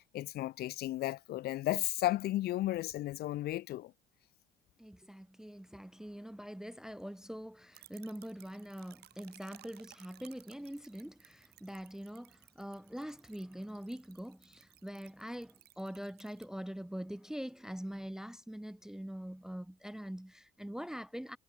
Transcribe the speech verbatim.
it's not tasting that good. And that's something humorous in its own way, too. Exactly, exactly. You know, by this, I also remembered one uh, example which happened with me, an incident that, you know, uh, last week, you know, a week ago, where I ordered, tried to order a birthday cake as my last minute, you know, uh, errand. And what happened?